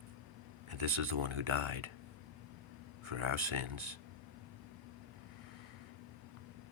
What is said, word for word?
And this is the one who died for our sins.